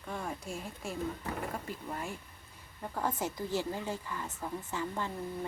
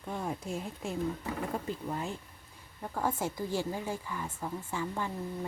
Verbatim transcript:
ก็เทให้เต็มแล้วก็ปิดไว้แล้วก็เอาใส่ตู้เย็นไว้เลยค่ะ สองถึงสาม วัน